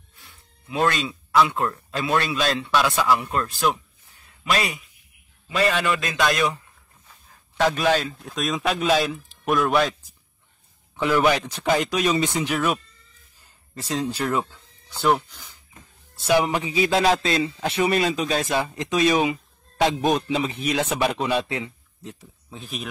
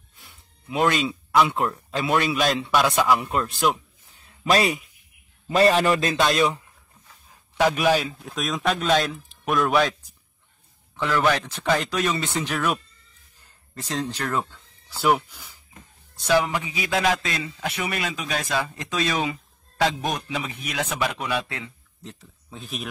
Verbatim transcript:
mooring anchor, ay mooring line para sa anchor. So, may may ano din tayo, tagline. Ito yung tagline, color white. Color white. At saka ito yung messenger rope. Messenger rope. So, sa makikita natin, assuming lang to guys ha, ito yung tugboat na maghihila sa barko natin. Dito, maghihila.